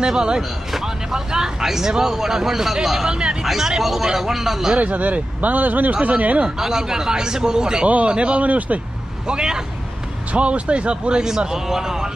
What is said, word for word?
नेपाल है नेपाल धेरै छ धेरै बङ्गलादेश पनि उस्तै छ नि हैन हो नेपाल पनि उस्तै छ उस्तै छ पुरै बिमार छ